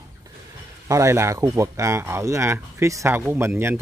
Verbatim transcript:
Ở đây là khu vực ở phía sau của mình nha anh chị.